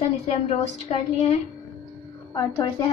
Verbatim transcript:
सन इसे हम रोस्ट कर लिए हैं और थोड़े से